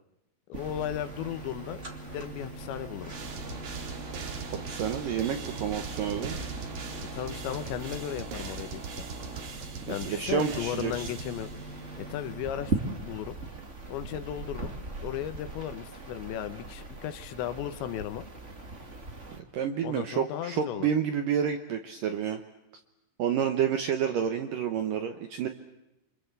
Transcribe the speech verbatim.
O olaylar durulduğunda giderim bir hapishane bulurum. Hapishane de yemek tutma opsiyonu. Tamam işte ama kendime göre yaparım oraya gideceğim. Yani yaşam duvarından geçemiyorum. E tabi bir araç bulurum. Onun içine doldururum. Oraya depolarım, istiflerim. Yani bir kişi, birkaç kişi daha bulursam yanıma. Ben bilmiyorum. Şok, şok benim gibi bir yere gitmek isterim ya. Onların demir şeyleri de var. İndiririm onları. İçinde